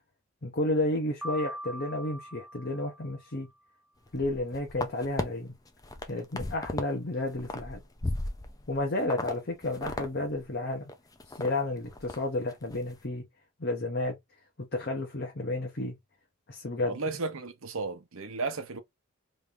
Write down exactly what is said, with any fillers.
من كل ده يجي شوية يحتلنا ويمشي، يحتلنا واحنا ماشيين. ليه؟ لأنها كانت عليها العين، كانت من أحلى البلاد اللي في العالم، وما زالت على فكرة من أحلى البلاد اللي في العالم، بعيد عن الاقتصاد اللي احنا بقينا فيه والأزمات والتخلف اللي احنا بقينا فيه. بس بجد والله سيبك من الاقتصاد للاسف.